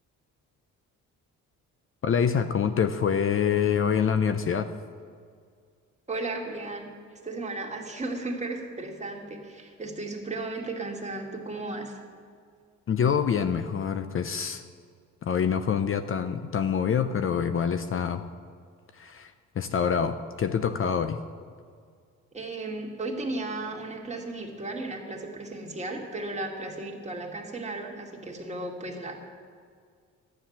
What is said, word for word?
Hola Isa, ¿cómo te fue hoy en la universidad? Hola Julián, esta semana ha sido súper estresante. Estoy supremamente cansada. ¿Tú cómo vas? Yo bien, mejor, pues hoy no fue un día tan, tan movido, pero igual está, está bravo. ¿Qué te tocaba hoy? Em, hoy tenía una clase virtual y una clase presencial, pero la clase virtual la cancelaron, así que solo pues la